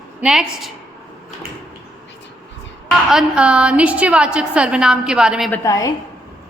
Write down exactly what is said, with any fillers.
Next, निश्चयवाचक सर्वनाम के बारे में बताएं।